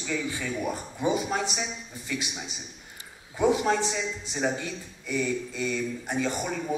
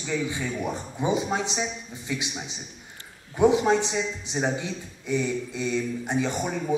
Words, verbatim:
סוגי הלכי רוח. growth mindset ו-fixed mindset. growth mindset זה להגיד, אני יכול ללמוד